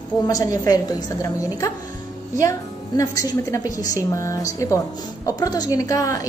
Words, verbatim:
που μας ενδιαφέρει το Instagram γενικά, για να αυξήσουμε την απήχησή μας. Λοιπόν, ο πρώτος γενικά